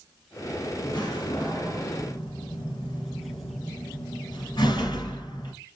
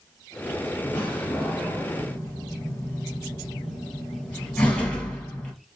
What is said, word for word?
(no speech)